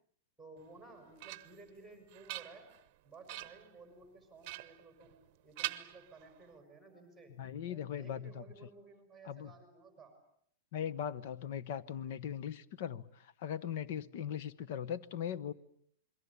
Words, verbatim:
तो वो ना मतलब धीरे धीरे चेंज हो रहा है। बस भाई बॉलीवुड के सॉन्ग देख लो तुम, इतने मतलब कनेक्टेड होते हैं ना दिल से। भाई देखो एक बात बताओ मुझे, अब मैं एक बात बताओ तुम्हें, क्या तुम नेटिव इंग्लिश स्पीकर हो? अगर तुम नेटिव इंग्लिश स्पीकर होते तो तुम्हें वो